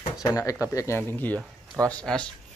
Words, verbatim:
Xena X tapi X yang tinggi ya, Rush S.